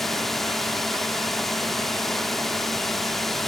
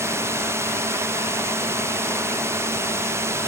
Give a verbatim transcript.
(no speech)